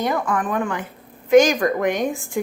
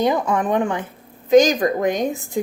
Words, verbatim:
On one of my favorite ways to